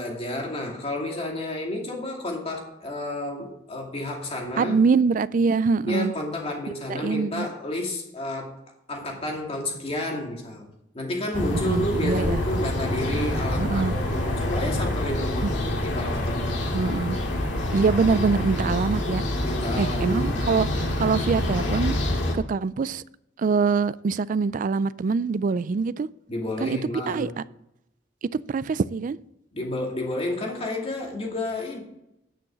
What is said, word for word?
Belajar. Nah, kalau misalnya ini coba kontak uh, uh, pihak sana. Admin berarti ya? Iya, kontak admin sana, minta list uh, angkatan tahun sekian misal. Nanti kan muncul tuh biasanya tuh data diri, alamat. Coba aja samperin dulu. Iya benar-benar minta alamat ya. Eh emang kalau kalau via telepon ke kampus eh, misalkan minta alamat teman dibolehin gitu? Dibolehin. Kan itu P I, nah. Itu privacy kan? Dibolehin kan kayaknya juga